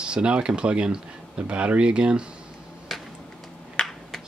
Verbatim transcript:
So now I can plug in the battery again.